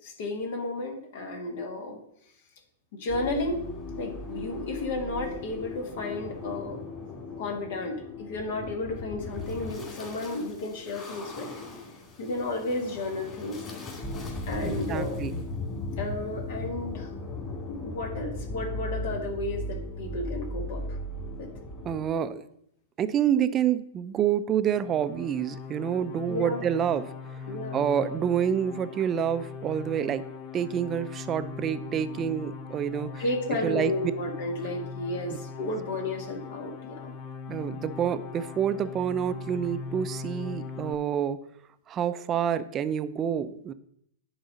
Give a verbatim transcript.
staying in the moment and uh, journaling. Like you, if you are not able to find a confidant, if you are not able to find something, someone you can share things with, you can always journal things. And Exactly. uh, uh, and what else, what what are the other ways that people can cope up with? Uh, I think they can go to their hobbies, you know, do what Yeah, they love. yeah, Uh, doing what you love all the way, like taking a short break, taking, uh, you know, breaks if are you like really important. Like, yes, don't burn yourself out. Yeah. uh, the bur- before the burnout, you need to see uh, how far can you go